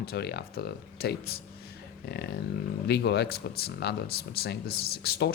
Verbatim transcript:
After the tapes, and legal experts and others were saying this is extortion.